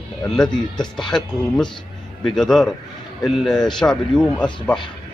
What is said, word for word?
الذي تستحقه مصر بجدارة. الشعب اليوم أصبح